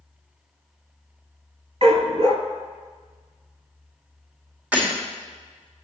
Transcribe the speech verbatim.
(no speech)